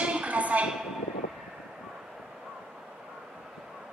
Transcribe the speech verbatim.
注意ください。